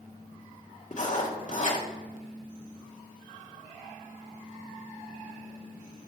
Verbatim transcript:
(no speech)